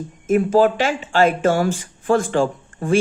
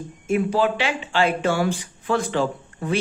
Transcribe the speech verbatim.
important items full stop. We